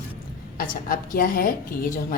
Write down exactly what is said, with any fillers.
अच्छा अब क्या है कि ये जो हमारे